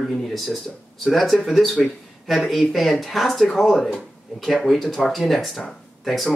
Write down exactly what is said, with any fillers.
you need a system. So that's it for this week. Have a fantastic holiday, and can't wait to talk to you next time. Thanks so much.